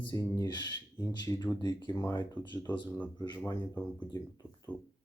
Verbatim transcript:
ніж інші люди, які мають тут же дозвіл на проживання і тому подібне. Тобто